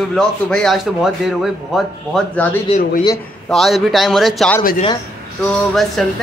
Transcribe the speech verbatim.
Blog. तो भाई आज तो बहुत देर हो गई, बहुत बहुत ज़्यादा ही देर हो गई है। तो आज अभी टाइम हो रहा है चार बज रहे हैं, तो बस चलते